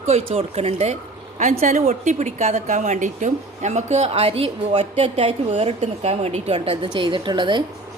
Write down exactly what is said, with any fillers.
ഒഴിച്ച് കൊടുക്കുന്നുണ്ട്. എന്നുവെച്ചാൽ ഒട്ടി പിടിക്കാതെക്കാൻ വേണ്ടിയിട്ടും നമുക്ക് അരി ഒറ്റ ഒറ്റായിട്ട് വേറിട്ട് നിൽക്കാൻ വേണ്ടിയിട്ടും കേട്ടോ ഇത് ചെയ്തിട്ടുള്ളത്.